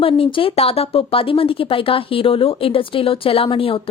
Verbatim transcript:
నుంచే దాదాపు పది మందికి పైగా హీరోలు ఇండస్ట్రీలో చెలామణి అవుతున్నారు.